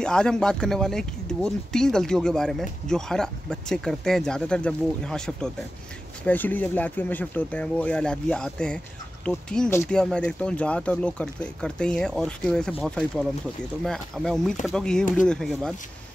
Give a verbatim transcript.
आज हम बात करने वाले हैं कि वो तीन गलतियों के बारे में जो हर बच्चे करते हैं ज़्यादातर जब वो यहाँ शिफ्ट होते हैं, स्पेशली जब लातविया में शिफ्ट होते हैं वो या लातविया आते हैं, तो तीन गलतियाँ मैं देखता हूँ ज़्यादातर लोग करते करते ही हैं और उसकी वजह से बहुत सारी प्रॉब्लम्स होती है। तो मैं मैं उम्मीद करता हूँ कि ये वीडियो देखने के बाद